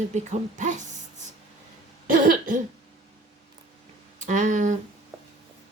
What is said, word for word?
become pests. uh,